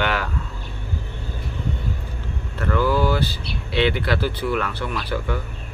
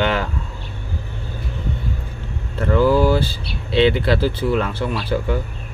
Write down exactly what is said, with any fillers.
Nah, terus E tiga puluh tujuh langsung masuk ke